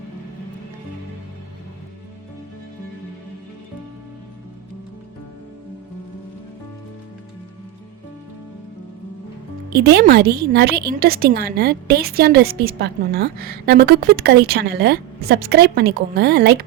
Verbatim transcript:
இதே மாதிரி நிறைய இன்ட்ரெஸ்டிங்கான டேஸ்டியான ரெசிபீஸ் பார்க்கணுன்னா நம்ம குக் வித் கலை சேனலை சப்ஸ்கிரைப் பண்ணிக்கோங்க, லைக்